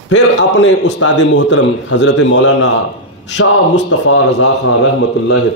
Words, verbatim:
फिर अपने उस्ताद मोहतरम हज़रत मौलाना शाह मुस्तफ़ा रज़ा खान रहमतुल्लाह